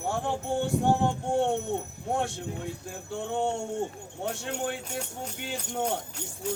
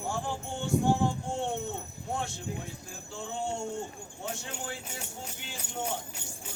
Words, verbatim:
Слава Богу, слава Богу, можемо йти в дорогу, можемо йти свобідно і служити.